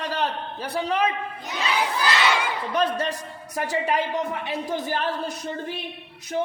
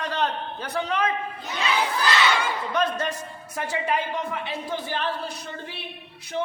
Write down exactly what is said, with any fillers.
Yes or not? Yes, sir. So, but that's such a type of enthusiasm should we show.